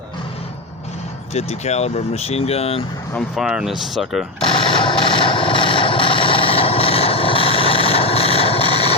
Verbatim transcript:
fifty caliber machine gun. I'm firing this sucker.